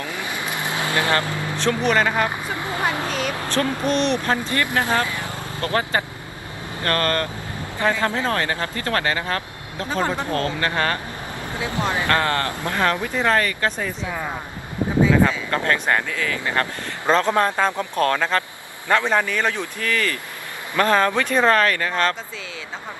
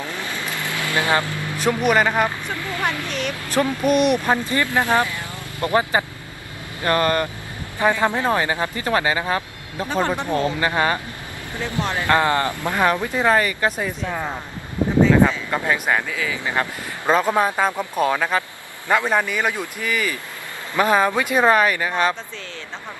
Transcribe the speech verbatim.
นะครับชมพูอะไรนะครับชมพูพันทิพย์ชมพูพันทิพย์นะครับบอกว่าจัดถ่ายทำให้หน่อยนะครับที่จังหวัดไหนนะครับนครปฐมนะฮะเรียกมอเลยนะมหาวิทยาลัยเกษตรศาสตร์นะครับกำแพงแสนนี่เองนะครับเราก็มาตามคำขอนะครับณเวลานี้เราอยู่ที่มหาวิทยาลัยนะครับเกษตรนคร